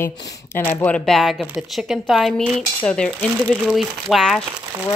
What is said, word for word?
And I bought a bag of the chicken thigh meat. So they're individually flash